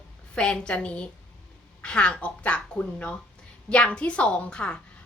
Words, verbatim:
แฟนจันนี้ห่างออกจากคุณเนาะอย่างที่สองค่ะ